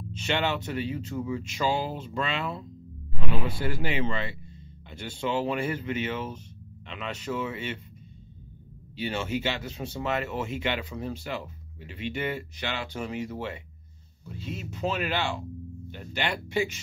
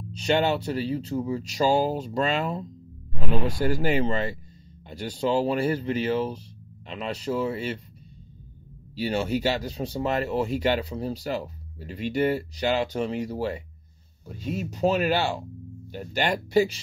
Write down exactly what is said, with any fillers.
Shout out to the YouTuber Charles Brown. I don't know if I said his name right. I just saw one of his videos. I'm not sure if, you know, he got this from somebody or he got it from himself. But if he did, shout out to him either way. But he pointed out that that picture